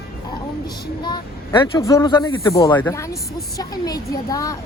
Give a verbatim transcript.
Onun dışında... En çok zorunuza ne gitti bu olayda? Yani sosyal medyada